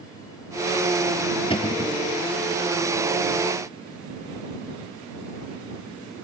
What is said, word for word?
(no speech)